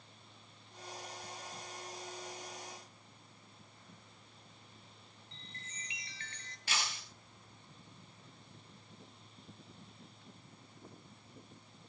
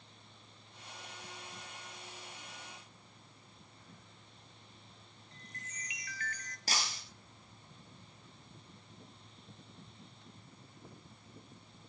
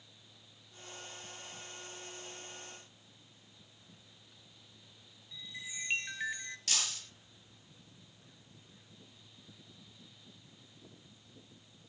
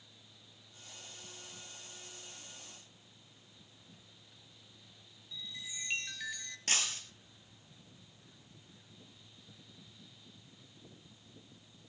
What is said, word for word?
(no speech)